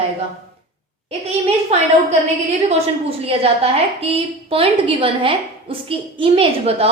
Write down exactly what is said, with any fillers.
आएगा। एक image find out करने के लिए भी क्वेश्चन पूछ लिया जाता है कि पॉइंट गिवन है, उसकी इमेज बताओ।